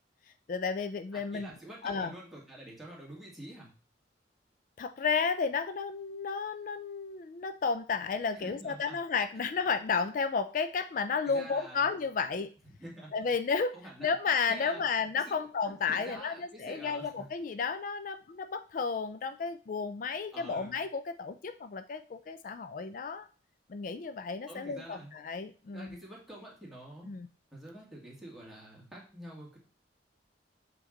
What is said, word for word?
Rồi tại vì vì À, vì ý mình là sẽ mất công mình ờ. luôn cầu tài để cho nó được đúng vị trí hả? Thật ra thì nó nó nó nó nó tồn tại là, kiểu, sao ta, nó hoạt nó nó hoạt động theo một cái cách mà nó Thực luôn ra vốn là có như vậy. Tại vì nếu không hẳn nếu đâu, mà nghĩa nếu là mà cái nó không sự tồn thực tại thì ra nó nó ấy, cái sẽ sự, gây ờ ra một cái gì đó nó nó nó bất thường trong cái guồng máy, cái bộ Ờ. máy của cái tổ chức hoặc là cái của cái xã hội đó. Mình nghĩ như vậy, nó sẽ Không, thực luôn ra tồn là tại. thực ra Ừm. cái sự bất công á, thì nó Ừm. nó xuất phát từ cái sự, gọi là, khác nhau c